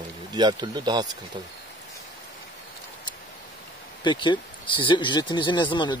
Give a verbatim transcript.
Diğer türlü daha sıkıntılı. Peki size ücretinizi ne zaman ödüyorsunuz?